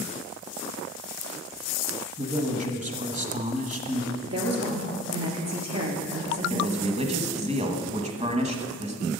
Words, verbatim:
The villagers were astonished, and there was one, and I could see Terry. It was religious zeal which furnished this